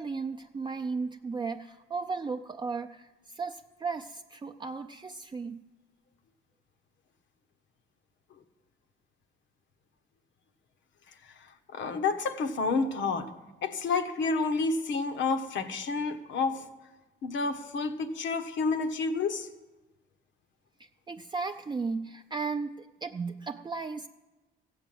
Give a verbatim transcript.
brilliant minds were overlooked or suppressed throughout history. Um, that's a profound thought. It's like we're only seeing a fraction of the full picture of human achievements. Exactly, and it applies